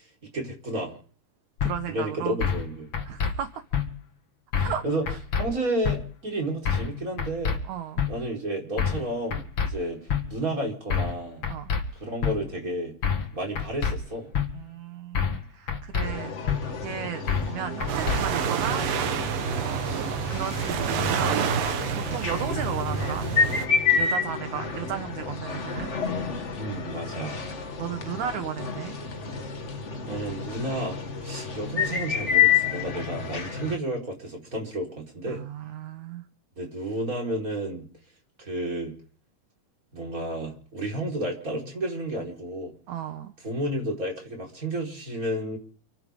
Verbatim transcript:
있게 됐구나. 그런 그러니까 생각으로. 너무 좋은데. 그래서 형제끼리 있는 것도 재밌긴 한데 어, 나는 이제 너처럼 이제 누나가 있거나 어. 그런 거를 되게 많이 바랬었어. 음, 그래. 이제 보면 형제들만 있거나 그런 친구들 보통 여동생을 원하더라. 여자 자매가 여자 형제거든. 음, 맞아. 너는 누나를 원했네. 나는 누나 여동생은 잘 모르겠어. 내가 내가 많이 챙겨줘야 할 것 같아서 부담스러울 것 같은데. 아, 근데 누나면은 그 뭔가 우리 형도 날 따로 챙겨주는 게 아니고 어, 부모님도 날 그렇게 막 챙겨주시는